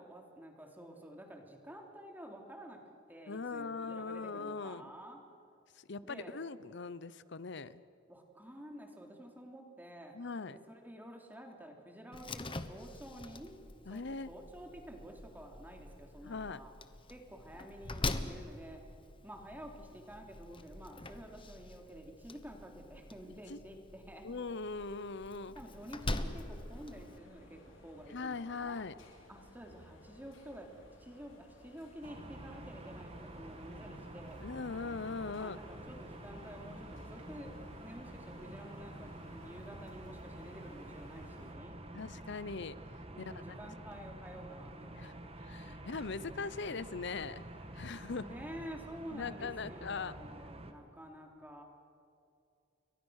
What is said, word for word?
なんかそうそう、だから時間帯が分からなくて、いつ調べてくるのか。やっぱり運なんですかね。分かんない、そう、私もそう思って、はい、それでいろいろ調べたら、クジラは結構早朝に、えー、早朝って言ってもごじとかはないですけど、そんなのは、はい、結構早めに出るので、まあ早起きしていかなきゃと思うけど、まあそれは私の言い訳でいちじかんかけて運転していって、うんうんうん、多分土日に結構混んだりするので結構郊外で、はいはい、あ、そうだ、じゃあはちじ起きとかしちじ起きで行っていかなきゃいけないとかって見たりして、うんうんうんうん、ちょっと時間帯をそれで、ね、もしかしたらクジラもなんか夕方にもしかして出てくるかもしれないし、確かに、ね、なんか時間帯を変えようかな。いや難しいですね。ねえ、そうなんですよ。なかなか。なかなか。